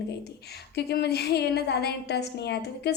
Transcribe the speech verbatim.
गई थी, क्योंकि मुझे ये ना ज़्यादा इंटरेस्ट नहीं आया था, क्योंकि